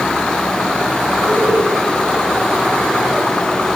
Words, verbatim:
(no speech)